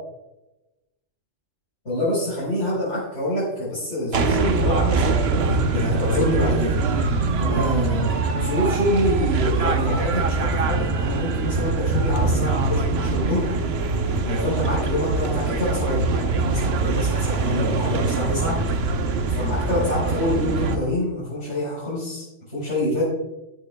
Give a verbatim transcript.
والله بص خليني هبدا معاك اقول لك بس ظروف شغلي هو عامل ازاي، يعني هتعذرني بعد كده. انا ظروف شغلي يعني حاجه مش عارف، ممكن مثلا ابدا شغلي على الساعه اتناشر الظهر، هيفضل معاك اللي هو انت معاك ثلاث ساعات ساعه ساعه، فمعاك ثلاث ساعات في اول يوم طويلين ما فيهمش اي حاجه خالص، ما فيهمش اي فات.